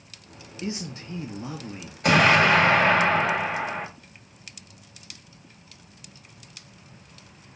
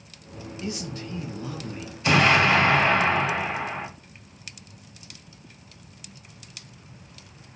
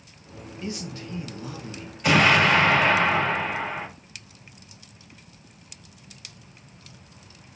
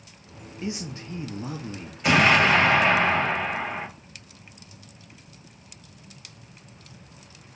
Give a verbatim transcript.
Isn't he lovely?